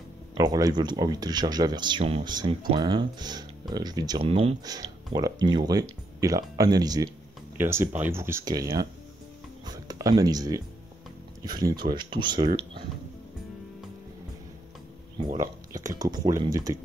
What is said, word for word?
Alors là, ils veulent ah oui, télécharger la version cinq point un. Euh, je vais dire non. Voilà, ignorer. Et là, analyser. Et là, c'est pareil, vous risquez rien. Vous faites analyser. Il fait le nettoyage tout seul. Voilà, il y a quelques problèmes détectés.